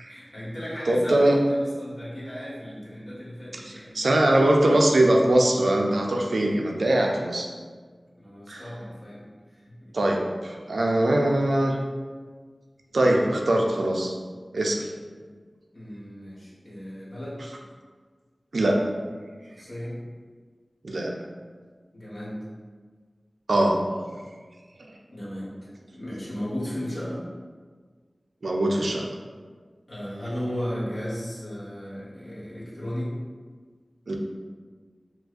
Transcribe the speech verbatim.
انت لك حد طب سألك تمام. وانت اصلا انت اكيد عارف الترندات اللي فاتت يعني. بس انا انا قلت مصر يبقى في مصر بقى، انت هتروح فين؟ يبقى انت قاعد في مصر. انا مستغرب فاهم. طيب. آه... طيب اخترت خلاص. اسأل. أمم، ماشي. آه، بلد؟ لا. شخصية؟ لا. جماد؟ اه. جماد. ماشي، موجود في الشقة؟ موجود في الشقة. آه، هل هو جهاز آه، إلكتروني؟